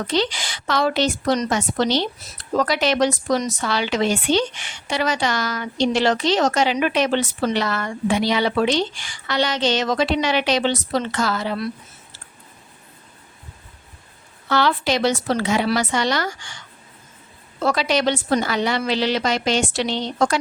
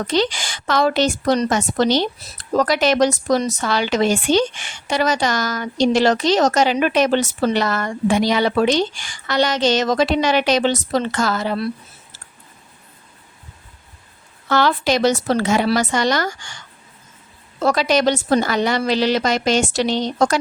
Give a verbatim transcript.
okay పావు tea spoon పసుపుని, ఒక టేబుల్ స్పూన్ సాల్ట్ వేసి, తర్వాత ఇందులోకి ఒక రెండు టేబుల్ స్పూన్ల ధనియాల పొడి, అలాగే ఒకటిన్నర టేబుల్ స్పూన్ కారం, half table spoon garam masala, ఒక టేబుల్ స్పూన్ అల్లం వెల్లుల్లిపాయ పేస్ట్ని, ఒక